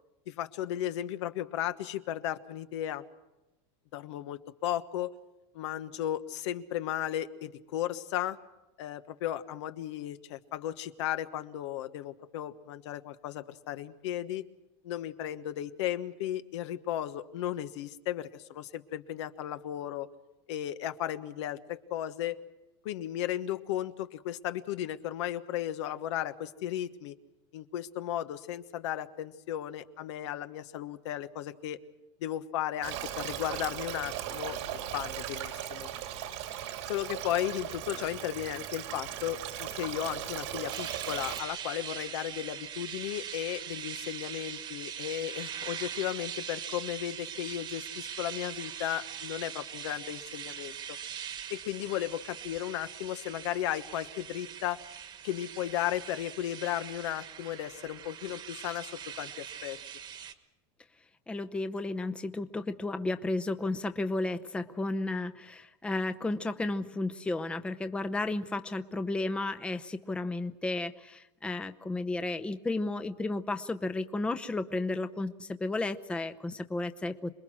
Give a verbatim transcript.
Ti faccio degli esempi proprio pratici per darti un'idea. Dormo molto poco, mangio sempre male e di corsa, ehm, proprio a mo' di cioè fagocitare quando devo proprio mangiare qualcosa per stare in piedi, non mi prendo dei tempi, il riposo non esiste perché sono sempre impegnata al lavoro e e a fare mille altre cose. Quindi mi rendo conto che questa abitudine che ormai ho preso a lavorare a questi ritmi, in questo modo, senza dare attenzione a me, alla mia salute, alle cose che devo fare anche per riguardarmi un attimo, non vanno benissimo. Solo che poi in tutto ciò interviene anche il fatto che io ho anche una figlia piccola alla quale vorrei dare delle abitudini e degli insegnamenti e eh, oggettivamente per come vede che io gestisco la mia vita non è proprio un grande insegnamento. E quindi volevo capire un attimo se magari hai qualche dritta che mi puoi dare per riequilibrarmi un attimo ed essere un pochino più sana sotto tanti aspetti. È lodevole innanzitutto che tu abbia preso consapevolezza con ehm, con ciò che non funziona, perché guardare in faccia al problema è sicuramente, ehm, come dire, il primo il primo passo per riconoscerlo, prender la consapevolezza e consapevolezza è po